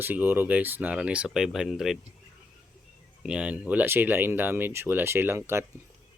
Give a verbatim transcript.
siguro guys, narani sa five hundred. Yan, wala siya lain damage, wala siya lang cut.